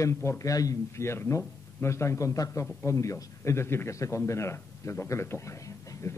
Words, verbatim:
porque hay infierno, no está en contacto con Dios, es decir, que se condenará, es lo que le toca.